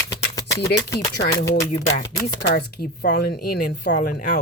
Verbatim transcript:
See, they keep trying to hold you back. These cards keep falling in and falling out.